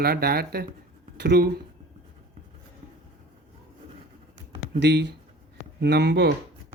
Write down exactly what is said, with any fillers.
that through the number